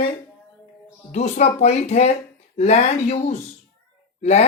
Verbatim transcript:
दूसरा पॉइंट है land use. Land